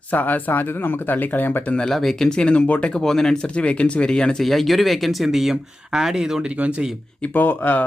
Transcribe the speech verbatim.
സാധ്യത നമുക്ക് തള്ളിക്കളയാൻ പറ്റുന്നതല്ല. വേക്കൻസി ഇനി മുമ്പോട്ടേക്ക് പോകുന്നതിനനുസരിച്ച് വേക്കൻസി വരികയാണ് ചെയ്യുക. ഈ ഒരു വേക്കൻസി എന്ത് ചെയ്യും, ആഡ് ചെയ്തുകൊണ്ടിരിക്കുകയും ചെയ്യും. ഇപ്പോൾ